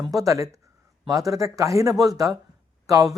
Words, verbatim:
संपत आलेत. मात्र ते काही न बोलता काव्य